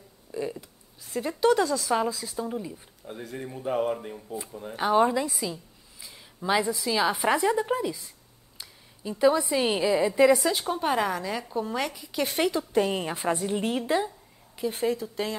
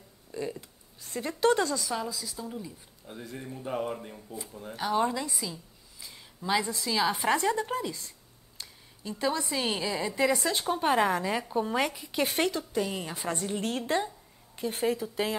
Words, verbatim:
Você vê todas as falas que estão no livro. Às vezes ele muda a ordem um pouco, né? A ordem, sim. Mas, assim, a frase é a da Clarice. Então, assim, é interessante comparar, né? Como é que, que efeito tem a frase lida, que efeito tem